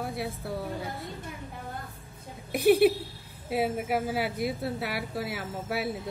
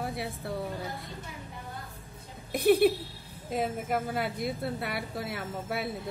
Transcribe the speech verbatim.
చేస్తావు ఎందుకమ్మ నా జీవితంతో ఆడుకొని ఆ మొబైల్ని